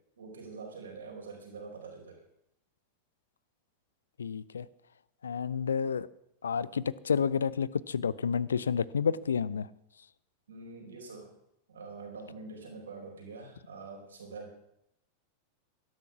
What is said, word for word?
वो किस हिसाब से लेना है वो सारी चीज़ें हमें पता चल जाएगी। ठीक है। एंड आर्किटेक्चर वगैरह के लिए कुछ डॉक्यूमेंटेशन रखनी पड़ती है हमें? ये सर डॉक्यूमेंटेशन रिक्वायर्ड होती है सो दैट